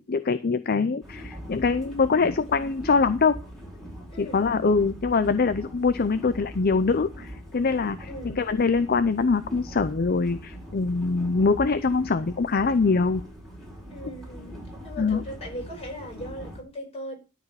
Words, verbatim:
những cái những cái những cái mối quan hệ xung quanh cho lắm đâu. Chỉ có là ừ nhưng mà vấn đề là ví dụ môi trường bên tôi thì lại nhiều nữ, thế nên là những cái vấn đề liên quan đến văn hóa công sở rồi um, mối quan hệ trong công sở thì cũng khá là nhiều. Ừ. Ừ. Tại vì có thể là do là công ty tôi